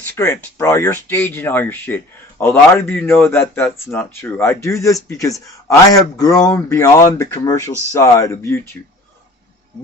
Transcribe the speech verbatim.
scripts for all your stage and all your shit. A lot of you know that that's not true. I do this because I have grown beyond the commercial side of YouTube.